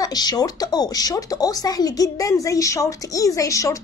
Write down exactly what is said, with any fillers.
الشورت او. الشورت او سهل جدا زي الشورت اي زي الشورت